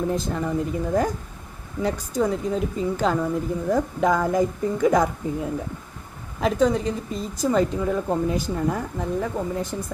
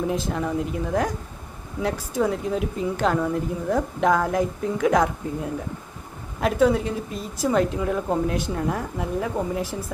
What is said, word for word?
കോമ്പിനേഷനാണ് വന്നിരിക്കുന്നത്. നെക്സ്റ്റ് വന്നിരിക്കുന്ന ഒരു പിങ്ക് ആണ് വന്നിരിക്കുന്നത്, ലൈറ്റ് പിങ്ക് ഡാർക്ക് പിങ്ക്. അടുത്ത് വന്നിരിക്കുന്നത് പീച്ചും വൈറ്റും കൂടെയുള്ള കോമ്പിനേഷനാണ്. നല്ല കോമ്പിനേഷൻസ്